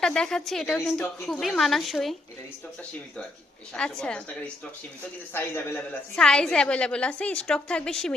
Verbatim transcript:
এটা দেখাচ্ছি, এটাও কিন্তু খুবই মানানসই। এটার স্টকটা সীমিত আর কি, এই সাতশো পঞ্চাশ টাকার স্টক সীমিত, কিন্তু সাইজ अवेलेबल আছে, সাইজ अवेलेबल আছে, স্টক থাকবে সীমিত।